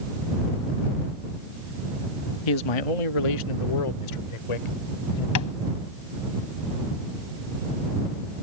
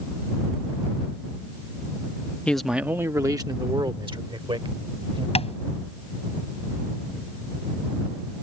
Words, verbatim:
He is my only relation in the world, Mister Pickwick.